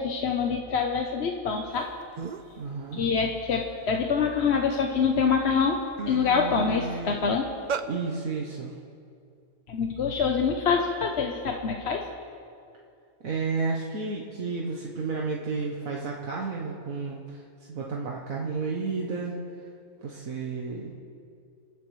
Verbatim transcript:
se chama de travessa de pão, sabe? Uhum. Que é, que é, é tipo uma macarronada, só que não tem o macarrão e no lugar é o pão, não é isso que você tá falando? Isso, isso. É muito gostoso e muito fácil de fazer, você sabe como é que faz? É, acho que, que você primeiramente faz a carne, né? Com, você bota a carne moída, você